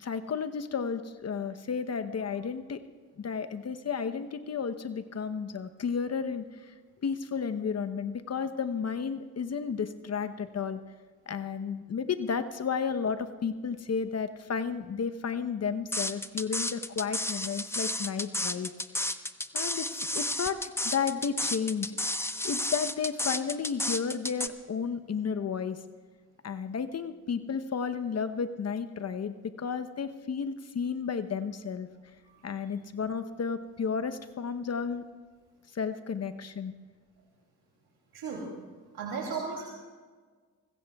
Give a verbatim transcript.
Psychologists also uh, say that they identi- that they say identity also becomes uh, clearer in peaceful environment because the mind isn't distract at all. And maybe that's why a lot of people say that find they find themselves during the quiet moments like night drives. And it's it's not that they change, it's that they finally hear their own inner voice. And I think people fall in love with night ride because they feel seen by themselves, and it's one of the purest forms of self connection. True. And there's always